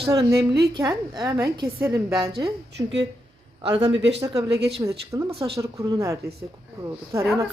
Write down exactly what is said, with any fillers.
Saçları nemliyken hemen keselim bence. Çünkü aradan bir beş dakika bile geçmedi çıktığında ama saçları kurudu neredeyse. Kurudu. Tarayana